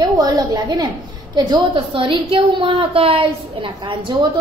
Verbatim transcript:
કેવું અલગ લાગે ને કે જો તો શરીર કેવું મહાકાય, એના કાન જોવો તો